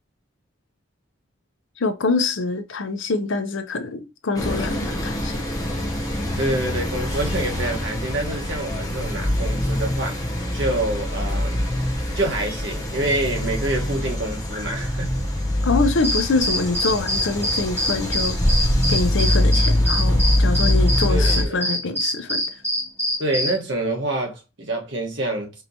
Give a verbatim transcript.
就工时弹性，但是可能工作量也很弹性。对对对对，工作量也非常弹性，但是像我这种拿工资的话，就呃就还行，因为每个月固定工资嘛。哦，所以不是什么你做完这一这一份就给你这一份的钱，然后假如说你做十对份，还给你十份的。对，那种的话比较偏向